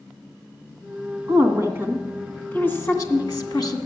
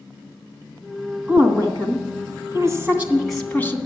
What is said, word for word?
Or Wakem, there is such an expression